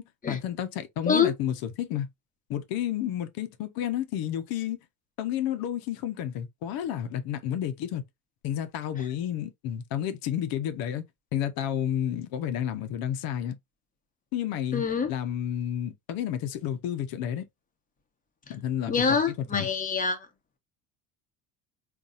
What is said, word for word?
bản thân tao chạy tao nghĩ là Ừ. một sở thích mà. Một cái một cái thói quen á thì nhiều khi tao nghĩ nó đôi khi không cần phải quá là đặt nặng vấn đề kỹ thuật. Thành ra tao mới ừ, tao nghĩ chính vì cái việc đấy á, thành ra tao ừm, có vẻ đang làm một thứ đang sai á. Thế như mày Ừ. làm tao nghĩ là mày thật sự đầu tư về chuyện đấy đấy. Bản thân là việc học Nhớ kỹ thuật chẳng hạn. mày à,